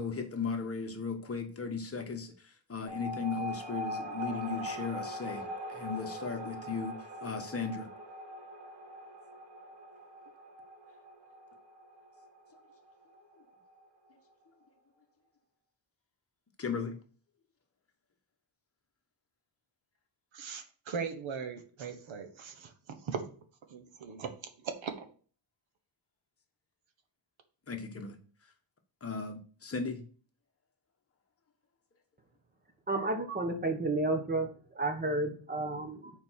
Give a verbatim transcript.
We'll hit the moderators real quick, thirty seconds. Uh, anything the Holy Spirit is leading you to share us, say. And we'll start with you, uh, Sandra. Kimberly. Great word, great word. Thank you, Kimberly. Uh, Cindy? Um, I just want to say to Neldra, I heard um,